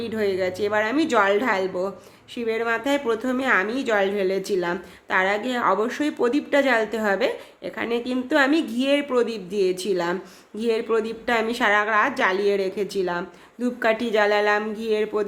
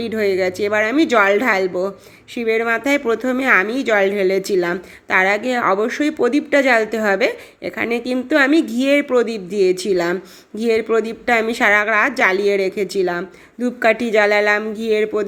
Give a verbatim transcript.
হয়ে গেছে। এবার আমি জল ঢালবো। শিবের মাথায় প্রথমে আমি জল ঢেলেছিলাম। তার আগে অবশ্যই প্রদীপটা জ্বালতে হবে। এখানে কিন্তু আমি ঘিয়ের প্রদীপ দিয়েছিলাম। ঘিয়ের প্রদীপটা আমি সারা রাত জ্বালিয়ে রেখেছিলাম। ধূপকাঠি জ্বালালাম, ঘিয়ের প্রদীপ